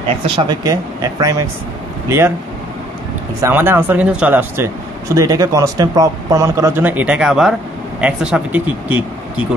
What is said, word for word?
এক্সের সাপেক্ষে F prime x. Clear? আমাদের আনসার কিন্তু চলে আসছে, শুধু এটাকে কনস্ট্যান্ট প্রমাণ করার জন্য এটাকে আবার এক্সের সাপেক্ষে কি কি কি